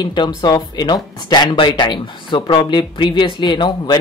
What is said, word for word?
in terms of, you know, standby time. So probably previously, you know, when